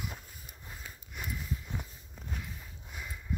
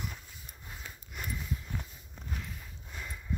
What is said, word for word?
(no speech)